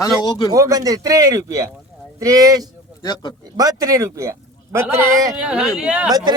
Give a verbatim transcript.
આનો ઓગણત્રીસ ત્રીસ રૂપિયા ત્રીસ બત્રીસ રૂપિયા બત્રીસ બત્રીસ